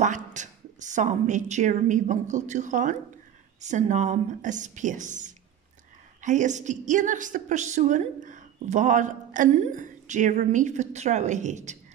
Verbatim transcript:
bat saam met Jeremy winkel toe gaan. Sy naam is Piers. Hy is die enigste persoon waarin Jeremy vertroue het.